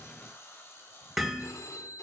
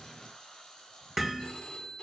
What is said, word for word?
(no speech)